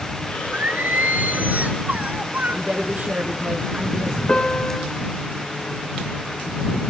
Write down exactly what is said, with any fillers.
You better be sure because I'm just